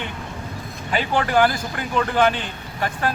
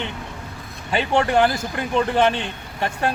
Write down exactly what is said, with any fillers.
high court కానీ supreme court కానీ ఖచ్చితంగా